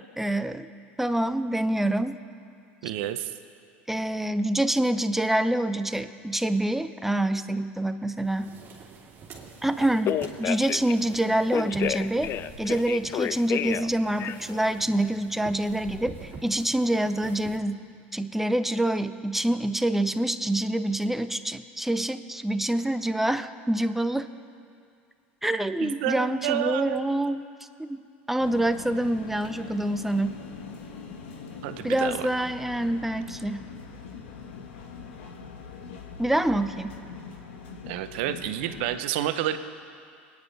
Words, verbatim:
Ee, tamam, deniyorum. Yes. Ee, Cüce Çinici Celalli Hoca Çe- Çebi. Aa, işte gitti bak mesela. Old Cüce message. Çinici Celalli Hoca Wednesday, Cebi, ten geceleri içki fifty-three içince a m gizlice marputçular içindeki züccaciyelere gidip iç içince yazdığı cevizcikleri ciro için içe geçmiş cicili bicili üç çe- çeşit biçimsiz civa, civalı cam çubuğu. Ama duraksadım, yanlış okuduğumu sanırım. Hadi bir daha Biraz daha bakalım. yani belki. Bir daha mı okuyayım? Evet evet iyi git. Bence sona kadar